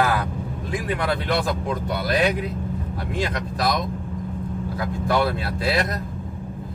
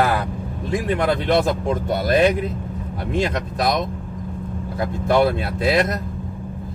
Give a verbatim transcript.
A linda e maravilhosa Porto Alegre, a minha capital, a capital da minha terra.